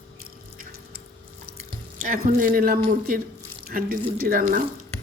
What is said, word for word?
এখন নিয়ে নিলাম মুরগির হাড্ডি গুড্ডি রান্না।